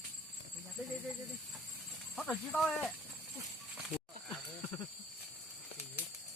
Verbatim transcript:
đây đây đây đây, bắt đầu chỉ tao ấy.